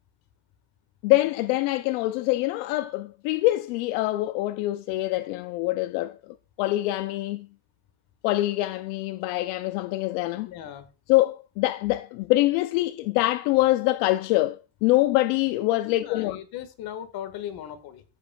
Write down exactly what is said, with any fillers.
Then then I can also say, you know uh, previously, uh, wh- what you say, that, you know what is that, polygamy polygamy bigamy, something is there now. Yeah. So that, that previously, that was the culture. Nobody was like, you Yeah, know it is now totally monopoly.